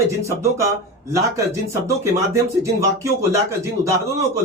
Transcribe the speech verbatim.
जिन शब्दों का लाकर, जिन शब्दों के माध्यम से, जिन वाक्यों को लाकर, जिन उदाहरणों को